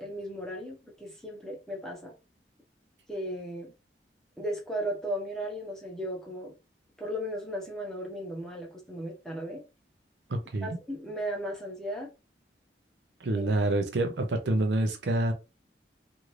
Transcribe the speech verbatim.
el mismo horario, porque siempre me pasa que descuadro todo mi horario, no sé, llevo como por lo menos una semana durmiendo mal, acostándome tarde. Ok. Así me da más ansiedad. eh, Claro, es que aparte uno no es cada